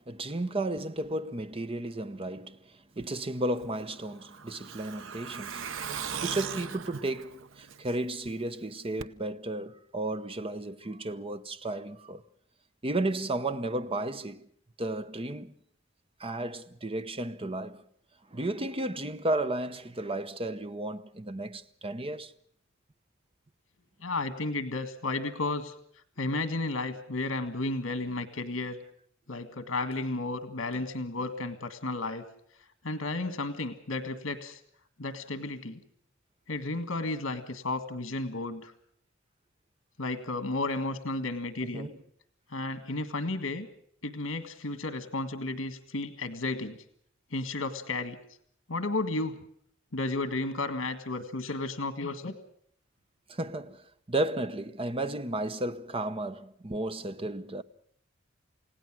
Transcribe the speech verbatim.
A dream car isn't about materialism, right? It's a symbol of milestones, discipline, and patience. It teaches people to take courage seriously, save better, or visualize a future worth striving for. Even if someone never buys it, the dream adds direction to life. Do you think your dream car aligns with the lifestyle you want in the next ten years? Yeah, I think it does. Why? Because I imagine a life where I'm doing well in my career, like uh, traveling more, balancing work and personal life, and driving something that reflects that stability. A dream car is like a soft vision board, like uh, more emotional than material. Mhm. And in a funny way, it makes future responsibilities feel exciting instead of scary. What about you? Does your dream car match your future version of yourself? Definitely. I imagine myself calmer, more settled,